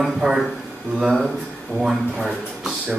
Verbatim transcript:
One part love, one part silver.